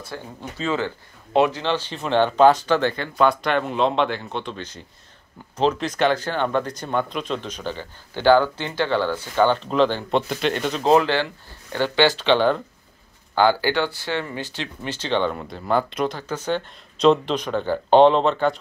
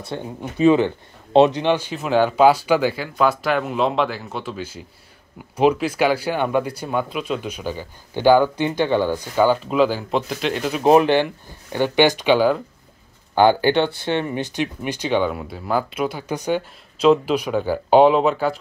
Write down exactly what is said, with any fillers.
আছে পিওরের অরিজিনাল শিফনে। আর পাঁচটা দেখেন, পাঁচটা এবং লম্বা দেখেন কত বেশি। ফোর পিস কালেকশন আমরা দিচ্ছি মাত্র চোদ্দোশো টাকায়। তো এটা আরও তিনটা কালার আছে, কালারগুলো দেখেন প্রত্যেকটা। এটা হচ্ছে গোল্ডেন, এটা পেস্ট কালার, আর এটা হচ্ছে মিষ্টি মিষ্টি কালারের মধ্যে। মাত্র থাকতেছে চোদ্দোশো টাকায়। অল ওভার কাজ